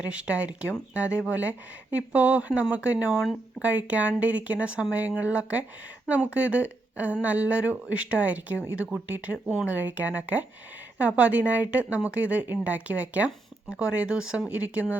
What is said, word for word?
ഇഷ്ടമായിരിക്കും. അതേപോലെ ഇപ്പോൾ നമുക്ക് നോൺ കഴിക്കാണ്ടിരിക്കുന്ന സമയങ്ങളിലൊക്കെ നമുക്കിത് നല്ലൊരു ഇഷ്ടമായിരിക്കും ഇത് കൂട്ടിയിട്ട് ഊണ് കഴിക്കാനൊക്കെ. അപ്പോൾ അതിനായിട്ട് നമുക്കിത് ഉണ്ടാക്കി വയ്ക്കാം. കുറേ ദിവസം ഇരിക്കുന്നത്